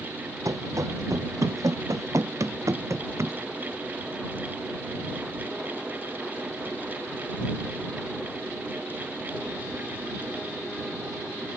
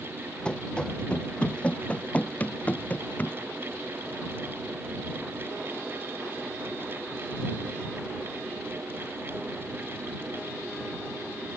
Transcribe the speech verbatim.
(no speech)